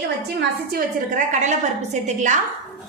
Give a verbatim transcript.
வச்சு மசிச்சு வச்சிருக்கிற கடலை பருப்பு சேர்த்துக்கலாம்.